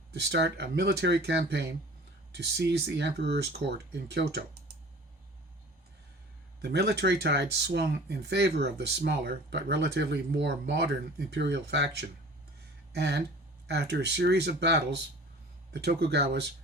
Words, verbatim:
to start a military campaign to seize the emperor's court in Kyoto. The military tide swung in favor of the smaller but relatively more modern imperial faction, and, after a series of battles, the Tokugawas